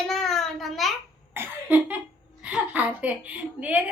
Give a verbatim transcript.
అరే నేనే